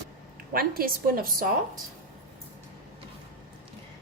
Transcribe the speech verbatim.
one teaspoon of salt,